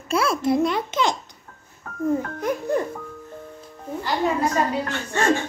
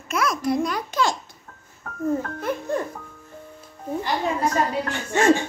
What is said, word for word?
cat and a cat. Mm-hmm.